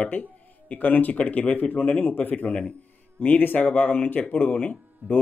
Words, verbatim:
కాబట్టి ఇక్కడ నుంచి ఇక్కడికి ఇరవై ఫీట్లు ఉండని, ముప్పై ఫీట్లు ఉండని, మీది సగ భాగం నుంచి ఎప్పుడు డోర్